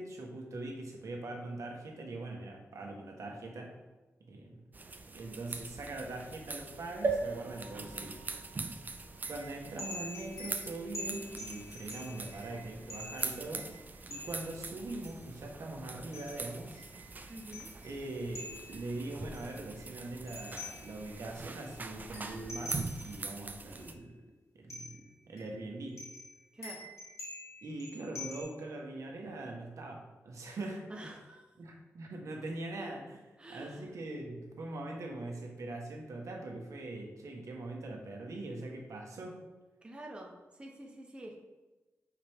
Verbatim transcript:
Yo justo vi que se podía pagar con tarjeta y digo, bueno, mira, pago con la tarjeta. Eh, entonces saca la tarjeta, lo paga y se lo guarda en el bolsillo. Cuando entramos al metro, todo bien, y frenamos la parada, tenemos que bajar y todo. Y cuando subimos, y ya estamos arriba, digamos, eh, le digo, bueno, a ver, recién andé la, la ubicación, así busco en Google Maps y vamos hasta el, el, el Airbnb. Claro. Y claro, cuando voy a buscar la riñonera no estaba, o sea, no tenía nada. Así que fue un momento como de desesperación total, porque fue, che, ¿en qué momento la perdí? O sea, ¿qué pasó? Claro, sí, sí, sí, sí.